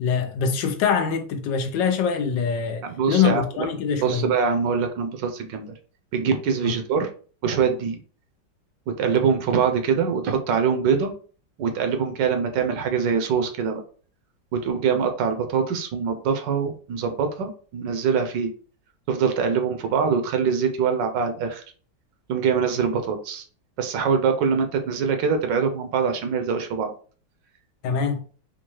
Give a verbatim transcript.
لا بس شفتها على النت، بتبقى شكلها شبه ال- بص يا لونها عم، برتقاني كده بص بقى شويه. يا عم اقول لك انا البطاطس الجمبري. بتجيب كيس اه. فيجيتار وشويه دقيق، وتقلبهم في بعض كده، وتحط عليهم بيضه، وتقلبهم كده لما تعمل حاجه زي صوص كده بقى. وتقوم جاي مقطع البطاطس ومنضفها ومظبطها ومنزلها فيه. تفضل تقلبهم في بعض وتخلي الزيت يولع بقى على الآخر. تقوم جاي منزل البطاطس، بس حاول بقى كل ما انت تنزلها كده تبعدهم من بعض عشان ما يلزقوش في بعض. تمام.